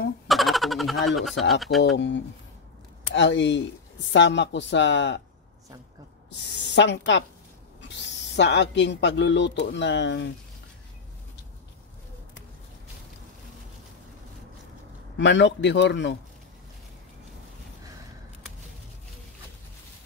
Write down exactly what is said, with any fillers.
na akong ihalo sa akong uh, isama ko sa sangkap. sangkap sa aking pagluluto ng manok de horno.